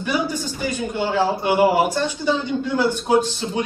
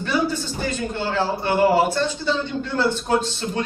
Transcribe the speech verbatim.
Разбирам те с тези хора, Роалдс. Аз ще дам един пример, с който се събуди